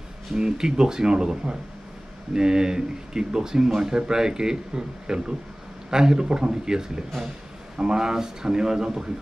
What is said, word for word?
kick বক্সিঙৰ লগত kick boxing মই ঠাই প্ৰায় একেই খেলটো তাই সেইটো প্ৰথম শিকি আছিলে আমাৰ স্থানীয় এজন প্ৰশিক্ষক